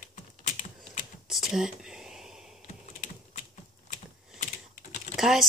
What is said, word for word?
Let's do it. Guys,